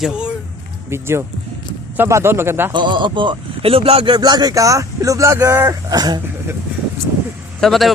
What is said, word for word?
Video. Video. Saan ba doon? Maganda? Oo, opo. Hello vlogger, vlogger ka? Hello vlogger. Saan ba tayo